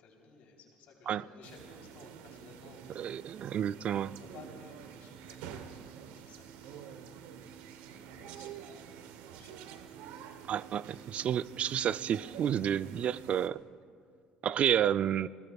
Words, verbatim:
États-Unis et c'est pour ça que j'ai Ouais. un échec constant, heu, personnellement et Heu, professionnellement. exactement, ouais. On parle pas des gens qui sont qui sont plutôt, heu, extravertis, tu vois? Ouais, ouais, ouais. Je trouve je trouve ça assez fou de dire que après, hem